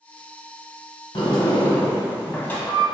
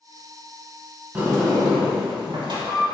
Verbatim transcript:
(no speech)